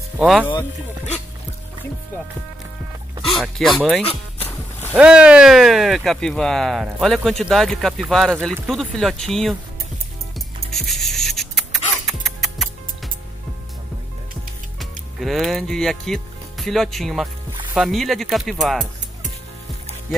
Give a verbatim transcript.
Ó. Aqui a mãe. Ei, capivara. Olha a quantidade de capivaras ali, tudo filhotinho. Grande. E aqui filhotinho, uma família de capivaras.